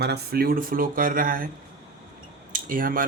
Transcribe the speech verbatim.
हमारा fluid flow कर रहा है, ये हमारा